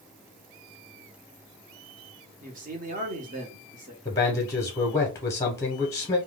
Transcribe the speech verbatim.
You've seen the armies then, you say? The bandages were wet with something which smelt